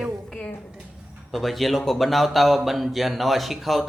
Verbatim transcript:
એવું કે તો ભાઈ જે લોકો બનાવતા હોય બન જે નવા શીખવતા